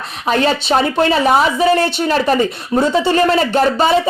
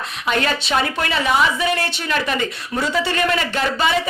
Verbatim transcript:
అయ్యా చనిపోయిన లాజరు లేచి ఉన్నాడు తండ్రి. మృతతుల్యమైన గర్భాలే